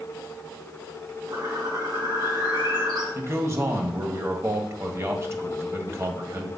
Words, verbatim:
He goes on where we are balked by the obstacles of incomprehension.